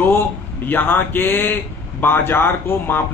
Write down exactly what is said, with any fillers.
तो यहाँ के बाजार को मापने